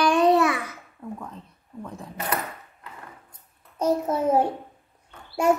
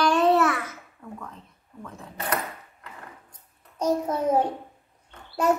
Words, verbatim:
Ông gọi, ông gọi Tuấn. Đây con rồi. Đây